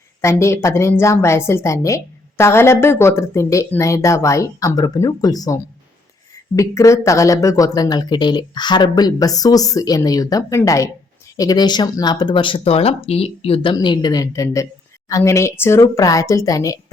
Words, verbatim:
തന്റെ പതിനഞ്ചാം വയസ്സിൽ തന്നെ തഗലബ് ഗോത്രത്തിന്റെ നേതാവായി അംറുബ്നു കുൽസൂം. ബിക്ർ തഗലബ് ഗോത്രങ്ങൾക്കിടയിൽ ഹർബുൽ ബസൂസ് എന്ന യുദ്ധം ഉണ്ടായി. ഏകദേശം നാൽപ്പത് വർഷത്തോളം ഈ യുദ്ധം നീണ്ടു നിന്നിട്ടുണ്ട്. അങ്ങനെ ചെറുപ്രായത്തിൽ തന്നെ